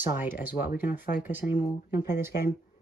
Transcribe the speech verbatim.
side as well. We're going to focus anymore. We're going to play this game.